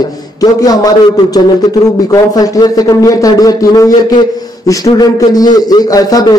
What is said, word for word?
क्योंकि हमारे YouTube channel के through BCom first year, second year, third year, तीनों ईयर के स्टूडेंट के लिए एक ऐसा